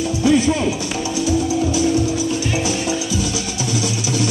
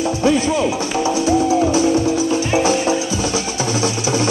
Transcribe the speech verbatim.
Visual.